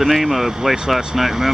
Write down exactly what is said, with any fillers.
The name of the place last night, remember?